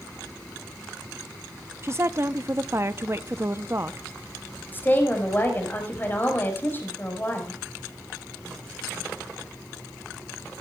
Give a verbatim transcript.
She sat down before the fire to wait for the little dog. Staying on the wagon occupied all my attention for a while.